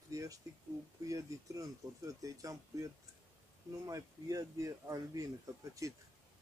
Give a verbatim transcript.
Criaștii cu puiet de trân, tot atât, am puiet, numai puiet de albin, căpăcit.